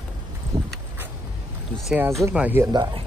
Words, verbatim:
Xe rất là hiện đại.